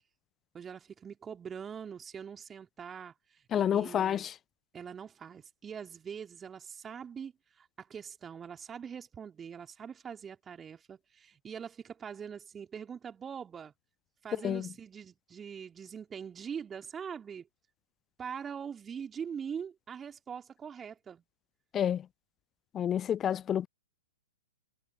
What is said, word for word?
Hoje ela fica me cobrando se eu não sentar, Ela não e faz. ela não faz. E às vezes ela sabe a questão, ela sabe responder, ela sabe fazer a tarefa, e ela fica fazendo assim, pergunta boba, Sim. fazendo-se de, de desentendida, sabe? Para ouvir de mim a resposta correta. É. Aí, nesse caso, pelo